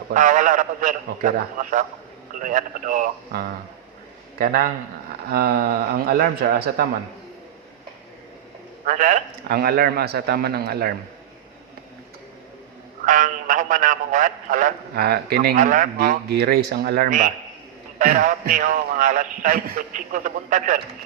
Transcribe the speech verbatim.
Ah, wala ra pa sir. Okay ra. Mga sa kaloyan pa do. Ah. Kanang uh, ang alarm sir asa taman? Ah, sir? Ang alarm asa taman ang alarm. Ang nahuman namong what? Alarm? Ah, kining gi-raise ang alarm ba? Pero out niyo mga alas sais, six sa buntag sir.